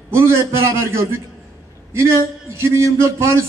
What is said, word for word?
Bunu da hep beraber gördük. Yine iki bin yirmi dört Paris